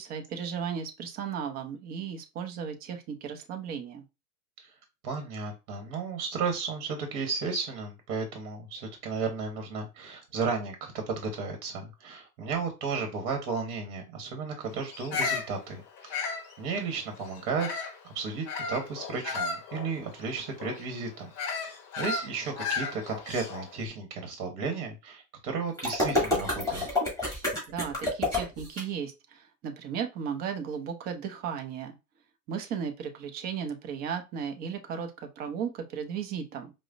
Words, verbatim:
свои переживания с персоналом и использовать техники расслабления. Понятно. Ну, стресс, он все-таки естественен, поэтому все-таки, наверное, нужно заранее как-то подготовиться. У меня вот тоже бывает волнение, особенно когда жду результаты. Мне лично помогает обсудить этапы с врачом или отвлечься перед визитом. А есть еще какие-то конкретные техники расслабления, которые вот действительно работают? Да, такие техники есть. Например, помогает глубокое дыхание, мысленное переключение на приятное или короткая прогулка перед визитом.